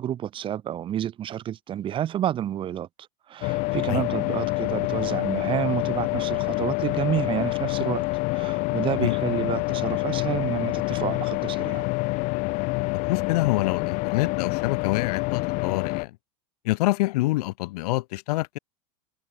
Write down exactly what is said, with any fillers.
جروب واتساب أو ميزة مشاركة التنبيهات في بعض الموبايلات. في كمان أيوه. تطبيقات كده بتوزع المهام وتبعت نفس الخطوات للجميع يعني في نفس الوقت، وده إمم. بيخلي بقى التصرف أسهل لما تتفقوا على خطة سريعة. طب شوف كده هو لو الإنترنت أو الشبكة وقعت وقت الطوارئ يعني، يا ترى في حلول أو تطبيقات تشتغل كده؟